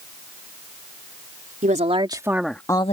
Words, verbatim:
He was a large farmer all the